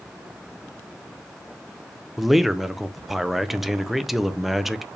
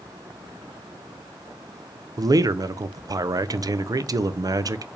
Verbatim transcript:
Later medical papyri contained a great deal of magic